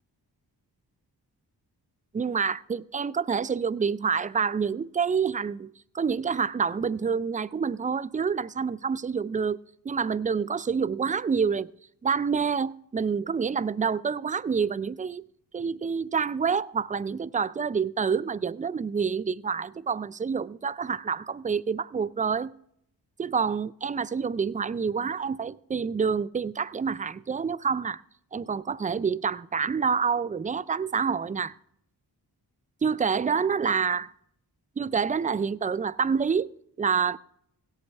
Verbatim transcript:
Nhưng mà thì em có thể sử dụng điện thoại vào những cái hành có những cái hoạt động bình thường ngày của mình thôi, chứ làm sao mình không sử dụng được. Nhưng mà mình đừng có sử dụng quá nhiều rồi đam mê, mình có nghĩa là mình đầu tư quá nhiều vào những cái cái cái trang web hoặc là những cái trò chơi điện tử mà dẫn đến mình nghiện điện thoại. Chứ còn mình sử dụng cho cái hoạt động công việc thì bắt buộc rồi. Chứ còn em mà sử dụng điện thoại nhiều quá, em phải tìm đường tìm cách để mà hạn chế, nếu không nè em còn có thể bị trầm cảm, lo âu, rồi né tránh xã hội nè. Chưa kể đến là chưa kể đến là hiện tượng là tâm lý, là